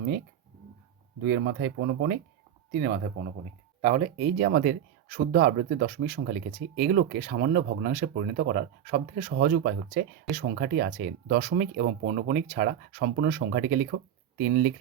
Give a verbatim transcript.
দশমিক দুইয়ের মাথায় পৌনঃপুনিক, তিনের মাথায় পৌনঃপুনিক। তাহলে এই যে আমাদের শুদ্ধ আবৃত্তির দশমিক সংখ্যা লিখেছি, এগুলোকে সামান্য ভগ্নাংশে পরিণত করার সবথেকে সহজ উপায় হচ্ছে যে সংখ্যাটি আছে দশমিক এবং পৌনঃপুনিক ছাড়া সম্পূর্ণ সংখ্যাটিকে লিখো। তিন লিখ